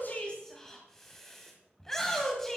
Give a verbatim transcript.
jeez. Oh, jeez.